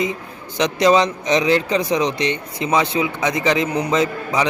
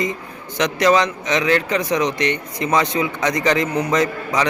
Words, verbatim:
Satyavan Redkar sir होते, सीमा शुल्क अधिकारी, मुंबई, भारत।